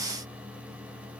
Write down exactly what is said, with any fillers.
(no speech)